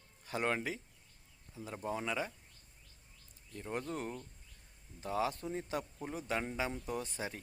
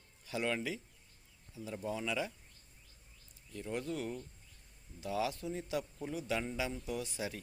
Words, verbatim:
Hello అండి, అందరు బాగున్నారా? ఈరోజు దాసుని తప్పులు దండంతో సరి